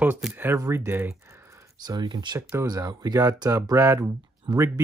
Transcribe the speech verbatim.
posted every day. So you can check those out. We got uh, Brad Rigby